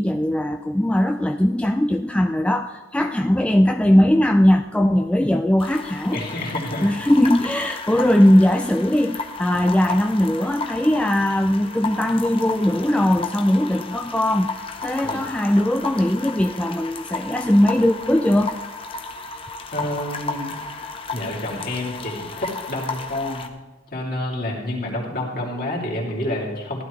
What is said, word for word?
Vậy là cũng rất là chín chắn trưởng thành rồi đó, khác hẳn với em cách đây mấy năm nha, công nhận lấy vợ vô khác hẳn. Ủa rồi giả sử đi, à, vài năm nữa thấy à, tung tăng vu vu đủ rồi, xong rồi quyết định có con, thế có hai đứa có nghĩ cái việc là mình sẽ sinh mấy đứa chưa? Ờ, vợ chồng em thì thích đông con, cho nên là nhưng mà đông đông đông quá thì em nghĩ là không